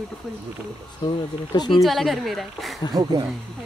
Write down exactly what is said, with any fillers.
Beautiful. वो बीच वाला घर मेरा है।